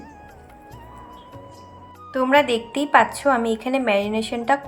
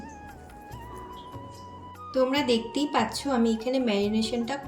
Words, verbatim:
তোমরা দেখতেই পাচ্ছ আমি এখানে ম্যারিনেশনটা